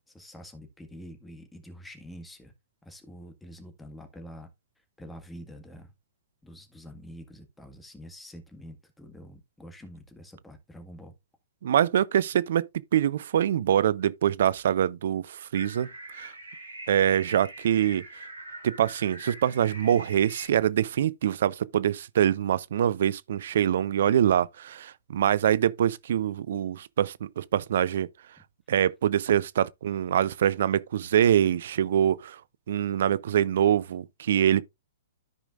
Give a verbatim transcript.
essa sensação de perigo e, e de urgência, as- o- eles lutando lá pela, pela vida da, dos, dos amigos e tal, assim, esse sentimento, tudo, eu gosto muito dessa parte de Dragon Ball. Mas meio que esse sentimento de perigo foi embora depois da saga do Freeza, é, já que, tipo assim, se os personagens morressem, era definitivo, sabe? Você poder citar eles no máximo uma vez com Shenlong e olhe lá. Mas aí depois que o- os, perso- os personagens é, poder ser citado com as esferas de Namekusei, chegou um Namekusei novo que ele